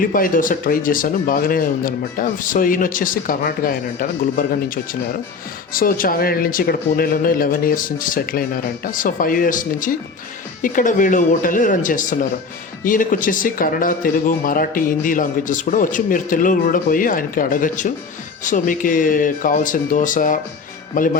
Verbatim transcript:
ఉల్లిపాయ దోశ ట్రై చేశాను, బాగానే ఉందన్నమాట. సో ఈయన వచ్చేసి కర్ణాటక ఆయన అంటారు, గుల్బర్గా నుంచి వచ్చినారు. సో చాలా ఏళ్ళ నుంచి ఇక్కడ పూణేలోనే లెవెన్ ఇయర్స్ నుంచి సెటిల్ అయినారంట. సో ఫైవ్ ఇయర్స్ నుంచి ఇక్కడ వీళ్ళు హోటల్ని రన్ చేస్తున్నారు. ఈయనకు వచ్చేసి కన్నడ, తెలుగు, మరాఠీ, హిందీ లాంగ్వేజెస్ కూడా వచ్చు. మీరు తెలుగు కూడా పోయి ఆయనకి అడగచ్చు. సో మీకు కావాల్సిన దోశ, మళ్ళీ